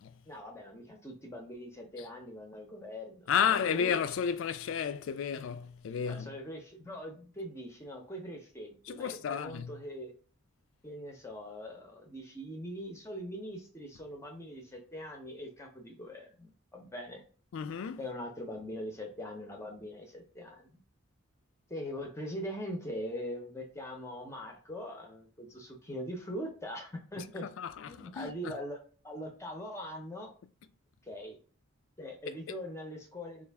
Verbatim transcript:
No, vabbè, ma mica tutti i bambini di sette anni vanno al governo. Ah, è vero, sono le prescelte, è vero, è Ma vero. sono le presci- però te dici, no, quei Ci prefetti, può ma io fai stare. conto che, che ne so, eh, dici, i mini- solo i ministri sono bambini di sette anni e il capo di governo, va bene? Mhm. Poi un altro bambino di sette anni, una bambina di sette anni. Sì, il presidente, eh, mettiamo Marco eh, con il suo succhino di frutta, arriva all- all'ottavo anno, ok, e e ritorna alle scuole